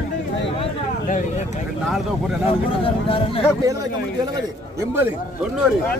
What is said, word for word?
நாலு தான் போறேன். எண்பது தொண்ணூறு